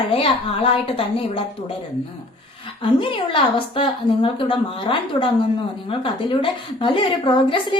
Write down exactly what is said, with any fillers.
പഴയ ആളായിട്ട് തന്നെ ഇവിടെ തുടരുന്നു. അങ്ങനെയുള്ള അവസ്ഥ നിങ്ങൾക്ക് ഇവിടെ മാറാൻ തുടങ്ങുന്നു. നിങ്ങൾക്ക് അതിലൂടെ നല്ലൊരു പ്രോഗ്രസ്സിൽ